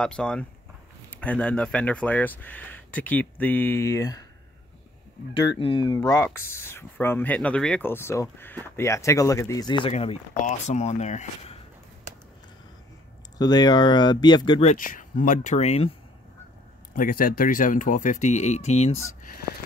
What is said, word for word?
flaps on, and then the fender flares to keep the dirt and rocks from hitting other vehicles. So but yeah, take a look at these. These are going to be awesome on there. So they are uh, B F Goodrich mud terrain. Like I said, thirty-seven, twelve fifty, eighteens.